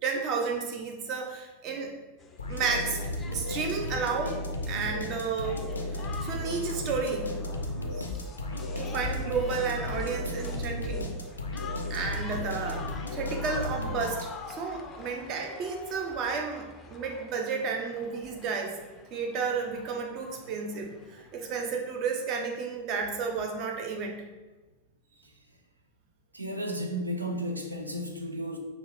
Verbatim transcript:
ten thousand seats uh, in max streaming allow and uh, so niche story to find global and audience instantly and the critical of bust so mentality is a why mid-budget and movies dies theater become too expensive expensive to risk anything that uh, was not event. Theaters didn't become too expensive, studios